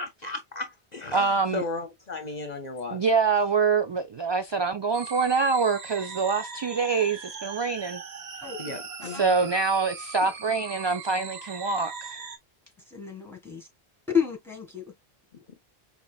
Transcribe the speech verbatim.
Um, so we're all chiming in on your watch. Yeah, we're. I said I'm going for an hour because the last two days it's been raining. Yeah. So now it's stopped raining. I finally can walk. It's in the Northeast. Thank you.